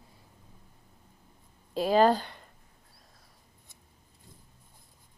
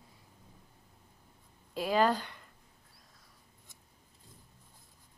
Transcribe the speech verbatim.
Yeah.